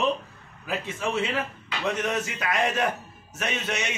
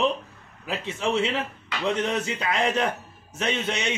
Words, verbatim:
اهو ركز قوي هنا، وادي ده زيت عاده زيه زي اي